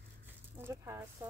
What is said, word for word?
There's a parasol.